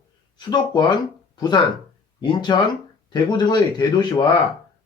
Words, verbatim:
수도권, 부산, 인천, 대구 등의 대도시와